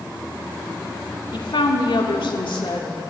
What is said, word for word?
He found the others and said,